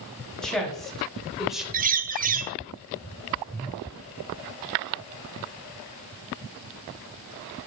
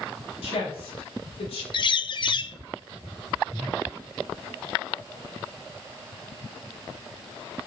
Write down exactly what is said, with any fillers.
chest. It's